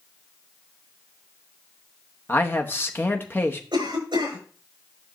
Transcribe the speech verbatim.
I have scant patience.